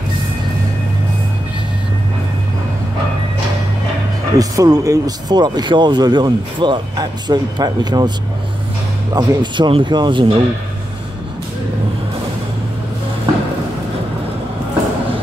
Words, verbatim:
It was full. It was full up the cars early on. Full up, absolutely packed the cars. I think it was two hundred cars in all.